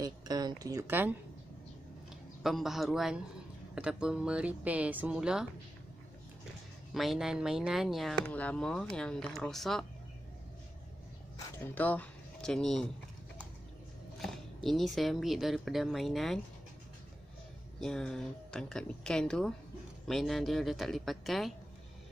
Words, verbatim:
saya akan tunjukkan pembaharuan ataupun merepair semula mainan-mainan yang lama yang dah rosak. Contoh macam ni. Ini saya ambil daripada mainan yang tangkap ikan tu. Mainan dia dah tak boleh pakai,